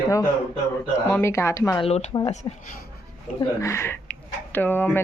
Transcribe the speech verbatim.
તો મમ્મી કે હાથમાં લોટ મળે છે તો અમે